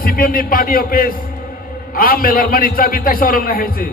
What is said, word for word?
CPM নি party office আম মেলার মানি চাবি তাই সরং না হয়েছে